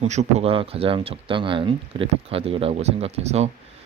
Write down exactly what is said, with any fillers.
슈퍼가 가장 적당한 그래픽 카드라고 생각해서